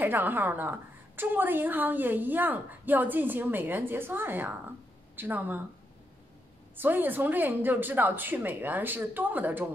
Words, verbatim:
开账号呢，中国的银行也一样要进行美元结算呀，知道吗？所以从这里你就知道去美元是多么的重要。